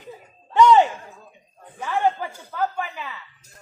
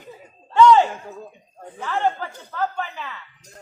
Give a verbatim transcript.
யார பத்து பாப்பாண்ணா